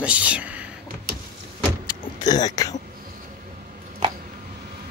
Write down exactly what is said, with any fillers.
Так.